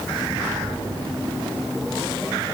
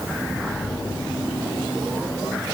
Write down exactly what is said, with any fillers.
(no speech)